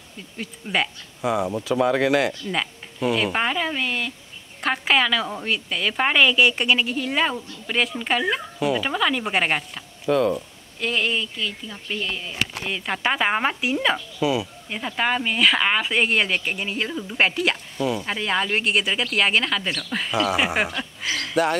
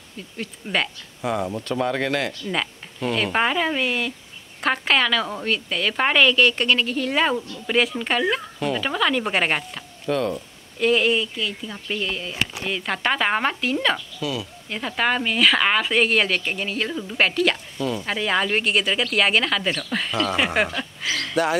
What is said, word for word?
බෑ. හා මුත්‍ර මාර්ගේ නෑ. නෑ. ඒ පාර මේ කක්ක යන ඒ පාර ඒක එකගෙන ගිහිල්ලා ඔපරේෂන් කරලා හොඳටම සනීප කරගත්තා. ඔව්. ඒ ඒක ඉතින් අපේ ඒ සතා තාමත් ඉන්නවා. හ්ම්. ඒ සතා මේ ආසේ කියලා එක්කගෙන ගිහලා සුදු පැටියා. අර යාළුවෙක්ගේ ගෙදරක තියාගෙන හදනවා. හා හා.